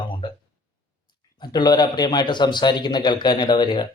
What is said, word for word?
മറ്റുള്ളവർ അപ്രിയമായിട്ട് സംസാരിക്കുന്ന കേൾക്കാനിട വരിക,